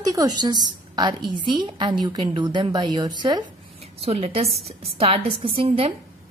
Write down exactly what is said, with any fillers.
The questions are easy and you can do them by yourself. So let us start discussing them.